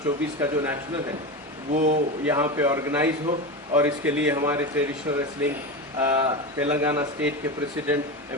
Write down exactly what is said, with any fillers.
चौबीस का जो नेशनल है वो यहाँ पे ऑर्गेनाइज हो और इसके लिए हमारे ट्रेडिशनल रेसलिंग तेलंगाना स्टेट के प्रेसिडेंट